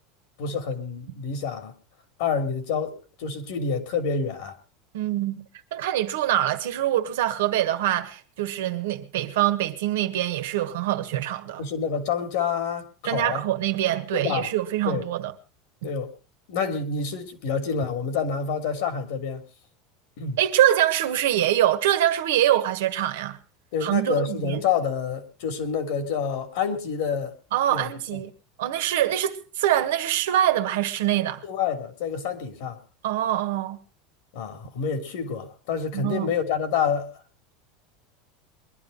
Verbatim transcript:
不是很理想。二，你的交就是距离也特别远。嗯，那看你住哪儿了。其实如果住在河北的话，就是那北方北京那边也是有很好的雪场的，就是那个张家张家口口那边对也是对吧？有非常对多的。对哦，那你你是比较近了，我们在南方，在上海这边。哎，浙江是不是也有？浙江是不是也有滑雪场呀？对，那杭州个是人那边。造的，就是那个叫安吉的哦，那个安吉。哦，那是那是自然的，那是室外的吧，还是室内的？户外的，在一个山顶上。哦哦啊，我们也去过，但是肯定没哦，有加拿大